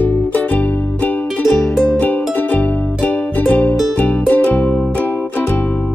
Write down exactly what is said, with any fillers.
(no speech)